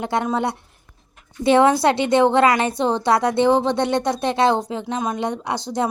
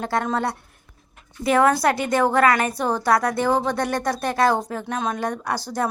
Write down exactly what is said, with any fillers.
कारण मला देवांसाठी देवघर आणायचं होतं. आता देव बदलले तर ते काय उपयोग ना, म्हणलं असू द्या.